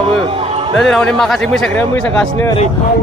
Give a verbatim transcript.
Dan ini makasih bisa kira bisa kasih